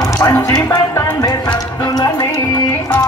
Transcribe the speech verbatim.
పంచి పెట్టండి సత్తులని